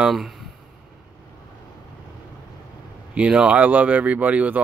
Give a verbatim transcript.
Um, you know, I love everybody with all